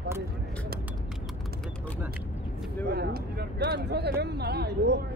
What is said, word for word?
但你说这人买了以后